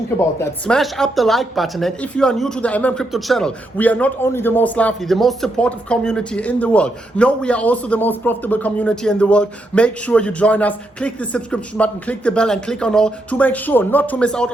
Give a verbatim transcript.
think about that. Smash up the like button, and if you are new to the M M Crypto channel, we are not only the most lovely, the most supportive community in the world. No, we are also the most profitable community in the world. Make sure you join us. Click the subscription button, click the bell, and click on all to make sure not to miss out